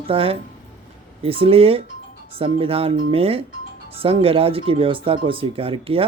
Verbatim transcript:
होता है। इसलिए संविधान में संघ राज्य की व्यवस्था को स्वीकार किया।